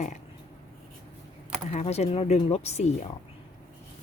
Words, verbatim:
แปดนะคะเพราะฉะนั้นเราดึงลบสี่ออก